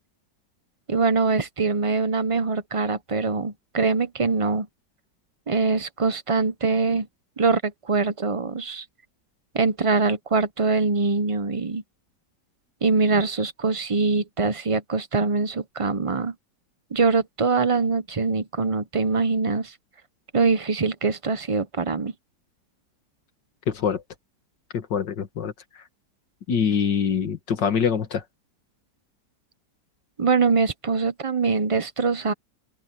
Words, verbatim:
Y bueno, vestirme de una mejor cara, pero créeme que no. Es constante los recuerdos, entrar al cuarto del niño y, y mirar sus cositas y acostarme en su cama. Lloro todas las noches, Nico, no te imaginas lo difícil que esto ha sido para mí. Qué fuerte, qué fuerte, qué fuerte. ¿Y tu familia cómo está? Bueno, mi esposo también destrozado.